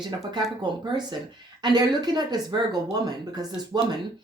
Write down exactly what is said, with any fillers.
of a Capricorn person, and they're looking at this Virgo woman because this woman